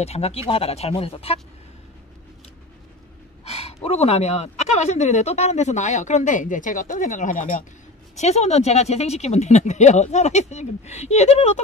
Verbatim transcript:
장갑 끼고 하다가 잘못해서 탁 뿌르고 나면 아까 말씀드린 대로 또 다른 데서 나요. 그런데 이제 제가 어떤 생각을 하냐면 제 손은 제가 재생시키면 되는데요. 살아있으니까 얘들을 어떻게